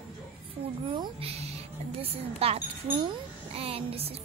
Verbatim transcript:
food room. This is bathroom, and this is